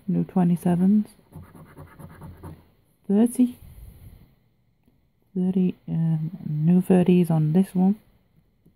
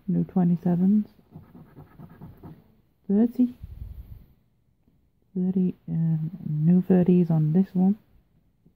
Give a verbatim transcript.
no twenty-sevens, thirty, thirty, um, no thirties on this one,